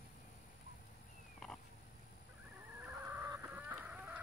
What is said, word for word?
(no speech)